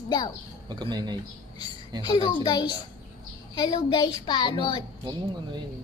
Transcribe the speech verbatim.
daw. Huwag ka maingay. Hello guys. Hello guys, parrot. Huwag mong ano yun.